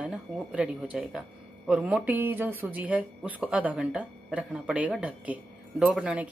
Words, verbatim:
है ना वो रेडी हो जाएगा। और मोटी जो सूजी है उसको आधा घंटा रखना पड़ेगा ढक के। डो बनाने के